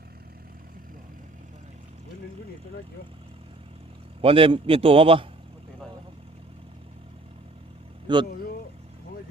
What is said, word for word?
วันเดียวมีตัวมั้ยปะรถ